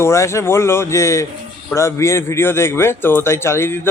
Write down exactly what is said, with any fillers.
ওরা এসে বললো যে ওরা বিয়ের ভিডিও দেখবে, তো তাই চালিয়ে দিতে